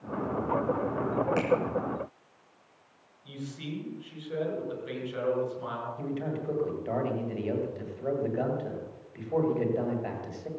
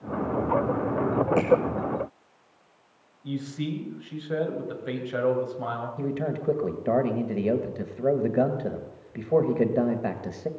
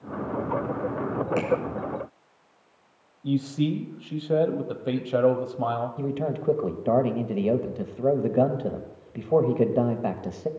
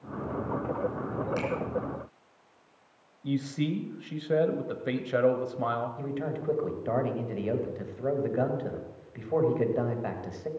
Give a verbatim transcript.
"You see," she said, with the faint shadow of a smile. He returned quickly, darting into the open to throw the gun to them, before he could dive back to sit